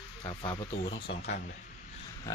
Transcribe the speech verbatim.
ฝาประตูทั้งสองข้างเลย